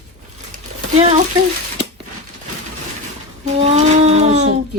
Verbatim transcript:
Ja, oké. Okay. Wow.